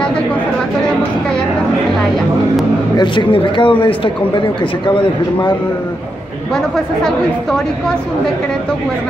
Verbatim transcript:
Del Conservatorio de Música y Artes de Celaya. ¿El significado de este convenio que se acaba de firmar? Bueno, pues es algo histórico, es un decreto gubernamental